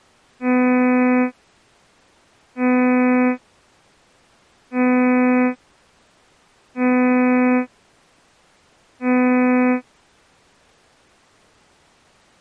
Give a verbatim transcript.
(no speech)